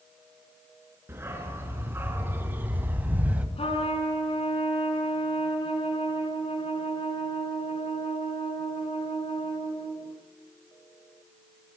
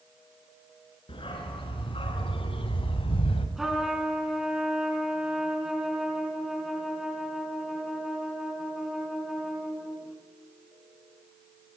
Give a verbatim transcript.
(no speech)